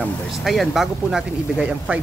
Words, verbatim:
numbers. Ayan, bago po natin ibigay ang five